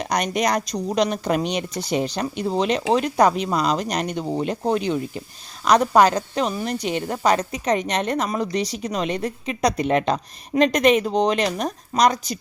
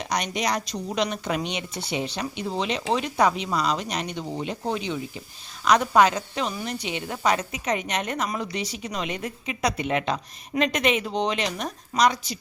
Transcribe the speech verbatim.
അതിൻ്റെ ആ ചൂടൊന്ന് ക്രമീകരിച്ച ശേഷം ഇതുപോലെ ഒരു തവി മാവ് ഞാനിതുപോലെ കോരി ഒഴിക്കും. അത് പരത്തി ഒന്നും ചെയ്യരുത്. പരത്തി കഴിഞ്ഞാൽ നമ്മൾ ഉദ്ദേശിക്കുന്ന പോലെ ഇത് കിട്ടത്തില്ല കേട്ടോ. എന്നിട്ട് ഇതേ ഇതുപോലെ ഒന്ന് മറിച്ചിട്ട്